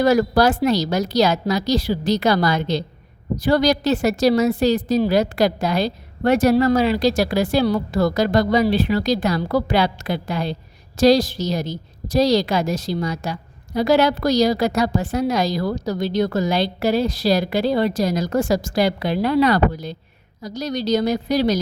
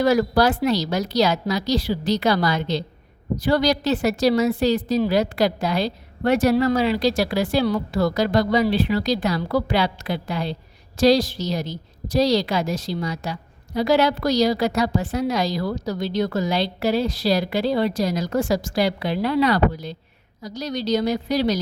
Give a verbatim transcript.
केवल उपवास नहीं बल्कि आत्मा की शुद्धि का मार्ग है। जो व्यक्ति सच्चे मन से इस दिन व्रत करता है वह जन्म मरण के चक्र से मुक्त होकर भगवान विष्णु के धाम को प्राप्त करता है। जय श्री हरि, जय एकादशी माता। अगर आपको यह कथा पसंद आई हो तो वीडियो को लाइक करें, शेयर करें और चैनल को सब्सक्राइब करना ना भूलें। अगले वीडियो में फिर मिलेंगे।